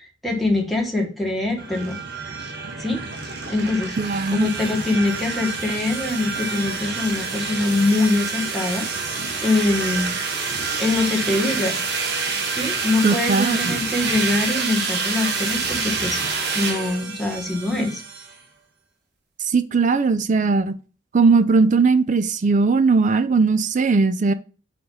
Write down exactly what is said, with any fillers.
te tiene que hacer creértelo, ¿sí? Entonces, como te lo tiene que hacer creer, realmente tiene que ser una persona muy acertada en, en lo que te diga, ¿sí? No puedes Total. simplemente llegar y inventarte las cosas porque pues no, o sea, así no es. Sí, claro, o sea, como de pronto una impresión o algo, no sé, o sea.